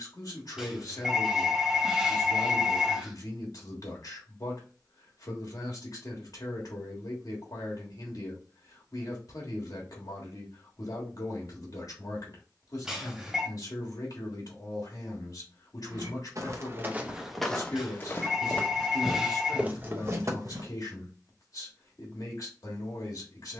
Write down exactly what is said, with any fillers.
exclusive trade of Savoy was valuable and convenient to the Dutch, but for the vast extent of territory lately acquired in India, we have plenty of that commodity without going to the Dutch market. Was tempt and serve regularly to all hands, which was much preferable to spirits, as it gives you strength without intoxication. It makes a noise exactly